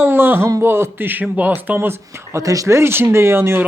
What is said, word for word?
Allah'ım bu dişim, bu hastamız ateşler içinde yanıyor.